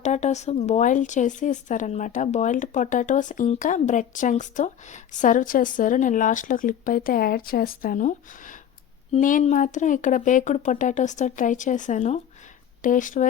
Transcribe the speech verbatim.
Potatoes boil చేసి ఇస్తారనమాట. Boiled potatoes ఇంకా బ్రెడ్ చంక్స్తో సర్వ్ చేస్తారు. నేను లాస్ట్లో క్లిప్ అయితే యాడ్ చేస్తాను. నేను మాత్రం ఇక్కడ బేక్డ్ పొటాటోస్తో ట్రై చేశాను. టేస్ట్